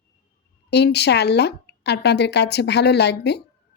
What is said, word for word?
ইনশাআল্লাহ আপনাদের কাছে ভালো লাগবে।